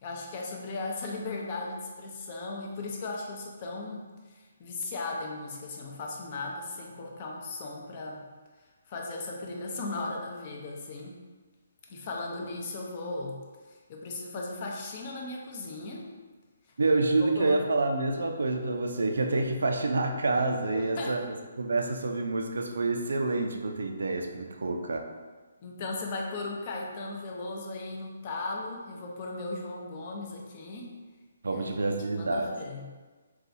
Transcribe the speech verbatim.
Eu acho que é sobre essa liberdade de expressão e por isso que eu acho que eu sou tão viciada em música, assim, eu não faço nada sem colocar um som pra fazer essa trilha sonora da vida, assim. E falando nisso, eu vou... Eu preciso fazer faxina na minha cozinha. Meu, eu juro que eu ia falar a mesma coisa pra você, que eu tenho que faxinar a casa e essa, essa conversa sobre músicas foi excelente pra ter ideias pra me colocar. Então você vai pôr um Caetano Veloso aí no talo, eu vou pôr o meu João Gomes aqui. Vamos de brasilidade.